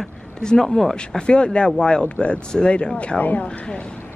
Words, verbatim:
There's not much. I feel like they're wild birds, so they don't count. They are too.